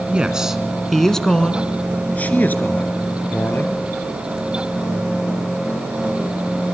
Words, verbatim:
Yes, he is gone. She is gone, darling.